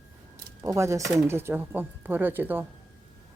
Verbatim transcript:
뽑아줬어요. 이제 조금 벌어지도